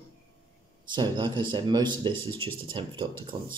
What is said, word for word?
So, like I said, most of this is just a tenth Doctor concept.